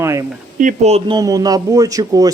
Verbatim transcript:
маємо. І по одному набойчику ось